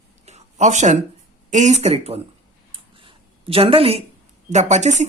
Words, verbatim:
Option A is correct one. Generally, the purchasing